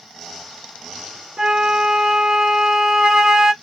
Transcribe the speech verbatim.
(no speech)